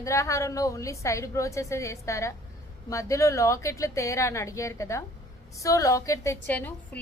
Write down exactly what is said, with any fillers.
చంద్రహారంలో only side brooches చేస్తారా, మధ్యలో లాకెట్లు తేరా అని అడిగారు కదా. సో లాకెట్ తెచ్చాను. ఫుల్